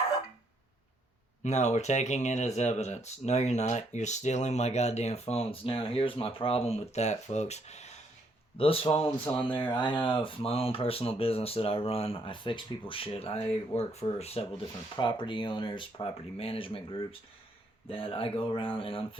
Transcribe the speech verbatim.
No, we're taking it as evidence. No, you're not. You're stealing my goddamn phones. Now, here's my problem with that, folks. Those phones on there, I have my own personal business that I run. I fix people's shit. I work for several different property owners, property management groups that I go around and I'm